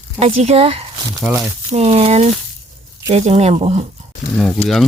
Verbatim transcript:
ไอ้จีเคอเขาอะไรแมนเจ๊จังแหนมบ่หมกเหลือง